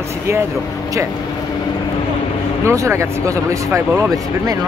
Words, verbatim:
dietro, cioè non lo so ragazzi cosa volesse fare Paolo Lopez, per me non